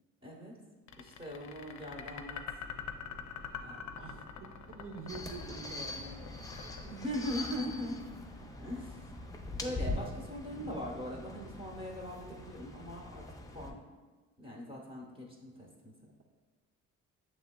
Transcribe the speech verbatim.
Evet. İşte onu geldi anlat. Böyle. Başka sorularım da var bu arada. Hani sormaya devam edebilirim ama artık puan. Yani zaten geçtim testimizi.